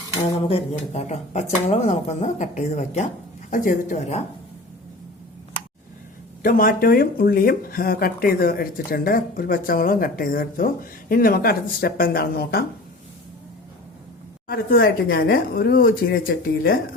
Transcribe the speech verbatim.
നമുക്ക് അരിഞ്ഞെടുക്കാം കേട്ടോ. പച്ചമുളക് നമുക്കൊന്ന് കട്ട് ചെയ്ത് വയ്ക്കാം. അത് ചെയ്തിട്ട് വരാം. ടൊമാറ്റോയും ഉള്ളിയും കട്ട് ചെയ്ത് എടുത്തിട്ടുണ്ട്. ഒരു പച്ചമുളകും കട്ട് ചെയ്ത് എടുത്തു. ഇനി നമുക്ക് അടുത്ത സ്റ്റെപ്പ് എന്താണെന്ന് നോക്കാം. അടുത്തതായിട്ട് ഞാൻ ഒരു ചീനച്ചട്ടിയിൽ